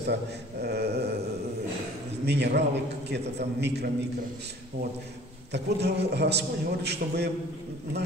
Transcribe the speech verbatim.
э, минералы какие-то там, микро-микро. Вот. Так вот, Господь говорит, чтобы